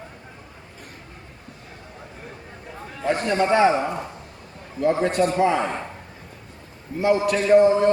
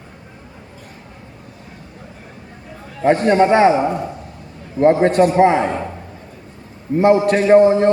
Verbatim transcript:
Así llamatado, walk with some pride. Mouth